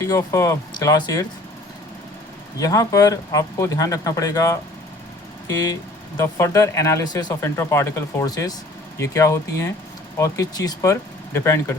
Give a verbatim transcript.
Of class eighth, यहाँ पर आपको ध्यान रखना पड़ेगा कि the further analysis of inter particle forces ये क्या होती हैं और किस चीज़ पर डिपेंड करती हैं।